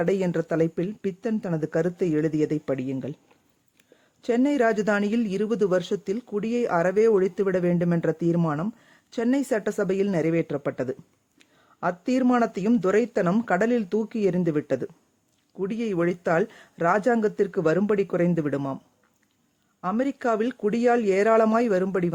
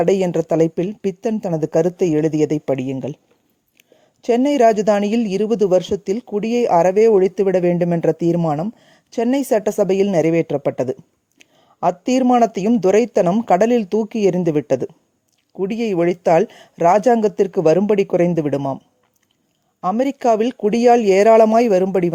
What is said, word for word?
தடை என்ற தலைப்பில் பித்தன் தனது கருத்தை எழுதியதை படியுங்கள். சென்னை ராஜதானியில் இருபது வருஷத்தில் குடியை அறவே ஒழித்துவிட வேண்டுமென்ற தீர்மானம் சென்னை சட்டசபையில் நிறைவேற்றப்பட்டது. அத்தீர்மானத்தையும் துரைத்தனம் கடலில் தூக்கி எறிந்து விட்டது. குடியை ஒழித்தால் இராஜாங்கத்திற்கு வரும்படி குறைந்து விடுமாம். அமெரிக்காவில் குடியால் ஏராளமாய் வரும்படி